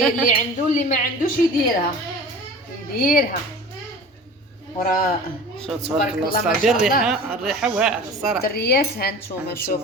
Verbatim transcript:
اللي عنده اللي ما عندوش يديرها يديرها وراه. شوف تبارك الله، الريحه الريحه واعره الصراحه. الدريات ها نتوما شوف